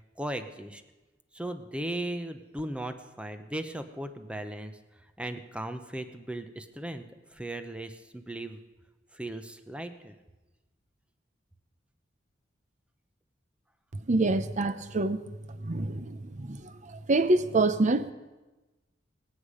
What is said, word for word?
coexist. So they do not fight, they support balance, and calm faith build strength. Fearless belief feels lighter. Yes, that's true. Faith is personal,